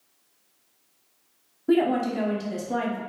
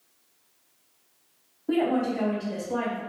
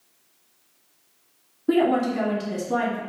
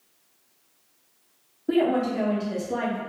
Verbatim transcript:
We don't want to go into this blindfold.